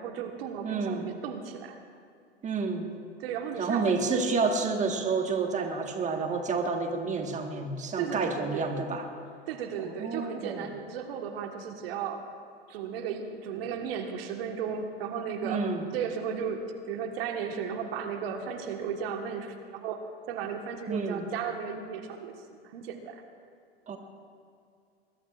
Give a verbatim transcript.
然后就动脑补上面动起来。嗯，对，然后你然后每次需要吃的时候就再拿出来，然后浇到那个面上面，像盖头一样，对吧？对对对对对，就很简单。之后的话就是只要煮那个煮那个面煮十分钟，然后那个、嗯、这个时候就比如说加一点水，然后把那个番茄肉酱焖熟，然后再把那个番茄肉酱加到那个面上就行，很简单。哦。